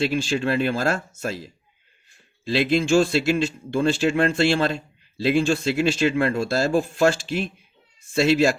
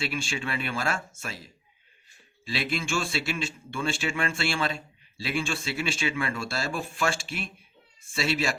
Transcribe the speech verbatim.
Second statement भी हमारा सही है। लेकिन जो सेकंड दोनों स्टेटमेंट सही है हमारे, लेकिन जो सेकंड स्टेटमेंट होता है वो फर्स्ट की सही व्याख्या